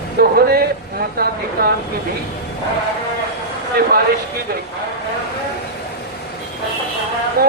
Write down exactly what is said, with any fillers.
दोहरे मताधिकार की भी सिफारिश की गई।